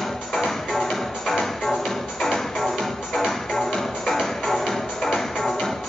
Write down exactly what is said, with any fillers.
(no speech)